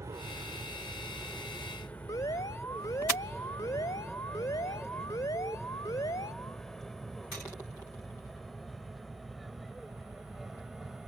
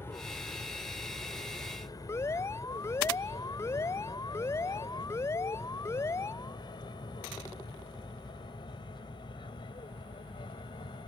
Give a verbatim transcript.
(no speech)